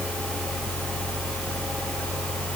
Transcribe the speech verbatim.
(no speech)